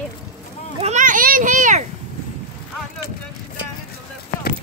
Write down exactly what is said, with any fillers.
Come on in here.